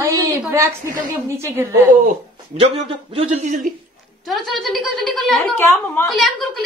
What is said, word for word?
Wax निकल के नीचे गिर रहा है। जाओ जाओ जाओ जल्दी जल्दी, चलो चलो जल्दी करो जल्दी करो। क्या मम्मा कल्याण करो।